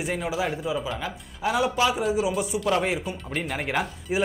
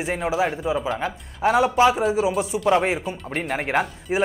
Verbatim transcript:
டிசைனோட தான் எடுத்துட்டு வர போறாங்க. அதனால பார்க்கிறதுக்கு ரொம்ப சூப்பராகவே இருக்கும் அப்படின்னு நினைக்கிறேன். இதுல